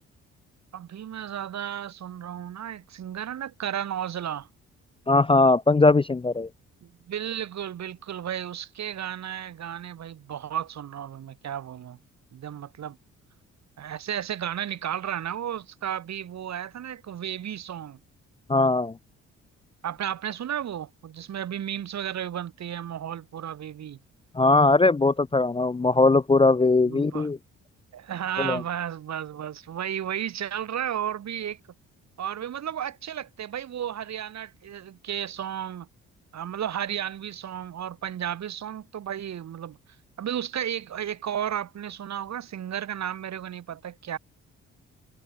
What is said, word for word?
अभी मैं ज्यादा सुन रहा हूँ ना, एक सिंगर है ना करण औजला। हाँ हाँ, पंजाबी सिंगर है। बिल्कुल बिल्कुल भाई, उसके गाना गाने भाई बहुत सुन रहा हूँ अभी, मैं क्या बोलूँ। एकदम मतलब ऐसे ऐसे गाना निकाल रहा है ना वो। उसका अभी वो आया था ना एक वेवी सॉन्ग। हाँ आपने आपने सुना वो, जिसमें अभी मीम्स वगैरह भी बनती है, माहौल पूरा वेवी। हाँ, अरे बहुत अच्छा गाना, माहौल पूरा वेवी। ब- हाँ बोलो। बस बस बस वही वही चल रहा है। और भी एक और भी मतलब अच्छे लगते हैं भाई वो हरियाणा के सॉन्ग। मतलब हरियाणवी सॉन्ग और पंजाबी सॉन्ग तो भाई मतलब। अभी उसका एक एक और आपने सुना होगा, सिंगर का नाम मेरे को नहीं पता क्या।